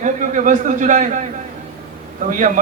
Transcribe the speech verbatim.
गोपियों के वस्त्र चुराए तो भैया